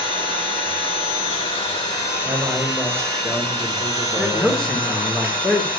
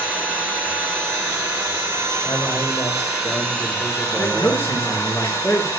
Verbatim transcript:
I, I like John Good Food for the Like Road. ghosting, man. Like there's